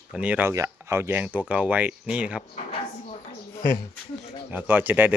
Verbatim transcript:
วันนี้เราจะเอาแยงตัวเก่าไว้นี่ครับ แล้วก็จะได้